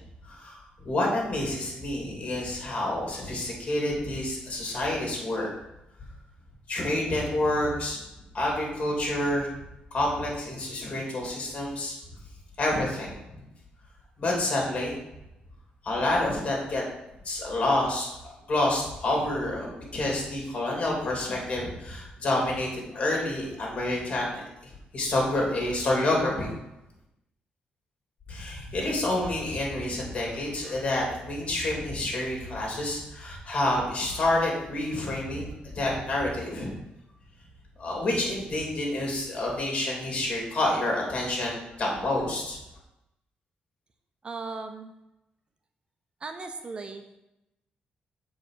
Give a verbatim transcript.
What amazes me is how sophisticated these societies were. Trade networks, agriculture, complex industrial systems, everything. But sadly, a lot of that gets lost, glossed over because the colonial perspective dominated early American histogra- historiography. It is only in recent decades that mainstream history classes have started reframing that narrative. Uh, which indigenous uh, nation history caught your attention the most? Um, Honestly,